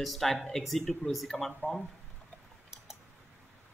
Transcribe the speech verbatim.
Let's type exit to close the command prompt.